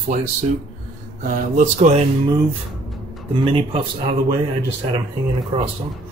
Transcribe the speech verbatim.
flight suit. Uh, let's go ahead and move the mini puffs out of the way. I just had them hanging across them.